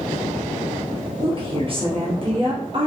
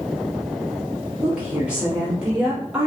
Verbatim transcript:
Look here, said Anthea.